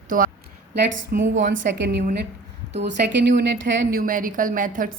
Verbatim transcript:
तो let's move on second unit. तो second unit है न्यूमेरिकल मेथड्स